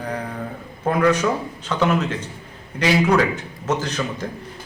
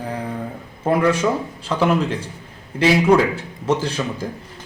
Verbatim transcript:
পনেরোশো সাতানব্বই কেজি, এটা ইনক্লুডেড বত্রিশশোর মধ্যে।